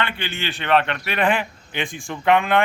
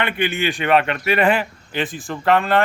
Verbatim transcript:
के लिए सेवा करते रहें, ऐसी शुभकामनाएं।